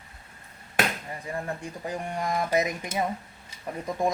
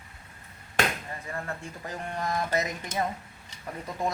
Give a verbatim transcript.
Ayan, nandito pa yung uh, firing pin niya, oh. Pag itutulak